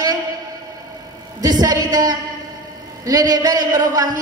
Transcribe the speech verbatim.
دسریده لربر مروانی